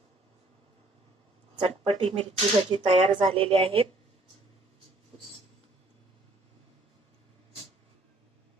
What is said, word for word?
चटपटी मिरची भजी तयार झालेली आहेत.